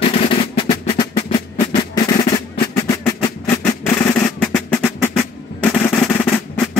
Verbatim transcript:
(no speech)